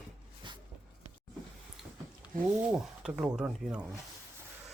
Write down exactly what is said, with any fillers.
โอ้จักโลดอนพี่น้อง